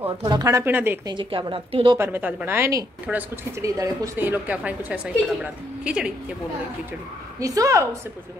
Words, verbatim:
और थोड़ा खाना पीना देखते हैं जी क्या बनाती हूँ। दोपहर में तो आज बनाया नहीं, थोड़ा सा कुछ खिचड़ी दड़े पूछते हैं ये लोग क्या खाएं, कुछ ऐसा ही खाना बनाते हैं। खिचड़ी ये बोल रहे खिचड़ी निशो उससे पूछो